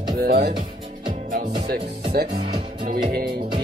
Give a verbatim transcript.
Five. Now six. Six. So we hang